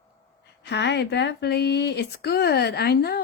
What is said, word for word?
Hi, Beverly. It's good. I know.